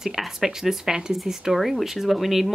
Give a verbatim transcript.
aspect to this fantasy story, which is what we need more